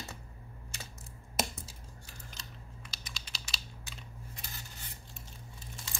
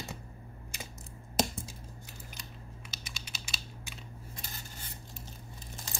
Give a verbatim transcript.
(no speech)